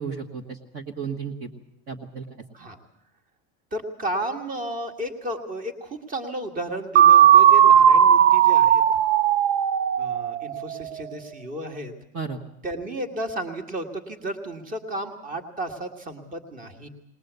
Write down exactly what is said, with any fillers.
घेऊ शकतो. त्याच्यासाठी दोन तीन टिप्स त्याबद्दल काय सांगाल? हां. तर काम अ, एक अ, एक खूप चांगलं उदाहरण दिलं होतं जे नारायण मूर्ती जे आहेत. अ, Infosysचे जे सी-ई-ओ आहेत. बरोबर. त्यांनी एकदा सांगितलं होतं, की जर तुमचं काम आठ तासात संपत नाही